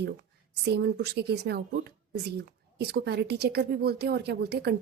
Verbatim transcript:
Zero. Same inputs के case में output zero. इसको पैरिटी चेकर भी बोलते हैं और क्या बोलते हैं,